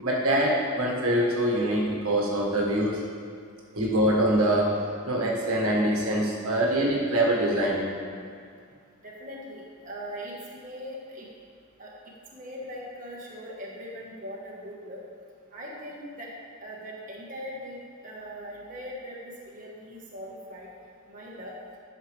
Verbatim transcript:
But that one felt so unique because of the views you got on the you know extend and descents. A really clever design. Definitely, uh, it's made it. Uh, it's made like uh, sure everyone got a good look. I think that uh, that entire trip, uh, entire trip is really solidified my love